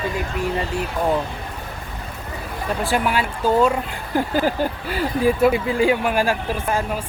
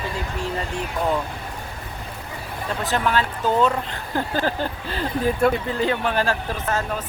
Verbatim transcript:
Pilipina dito. Tapos yung mga nag-tour. Dito bibili yung mga nag-tour sa ano,